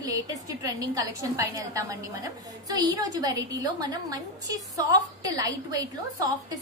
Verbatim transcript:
Latest trending collection పైన వెళ్తామండి మనం. సో ఈ రోజు వెరైటీలో మనం మంచి సాఫ్ట్ లైట్ వెయిట్ లో సాఫ్ట్